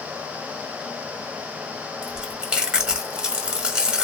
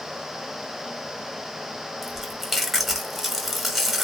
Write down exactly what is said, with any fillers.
(no speech)